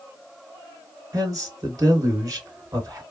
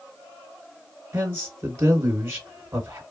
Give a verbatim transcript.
Hence the deluge of